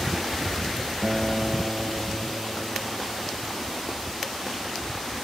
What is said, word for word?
(no speech)